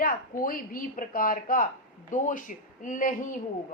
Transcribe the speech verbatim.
कोई भी प्रकार का दोष नहीं होगा।